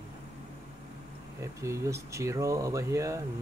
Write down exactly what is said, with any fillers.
If you use zero over here,